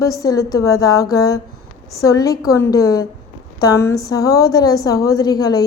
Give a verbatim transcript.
செலுத்துவதாக சொல்லிக்கொண்டு தம் சகோதர சகோதரிகளை